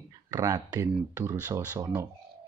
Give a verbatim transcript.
Raden Dursasana.